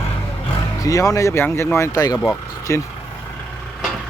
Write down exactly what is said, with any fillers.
สีเขาเนี่ยจะเพียงจักน้อยใต้กระบอกชิ้น